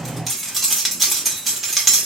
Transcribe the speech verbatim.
(no speech)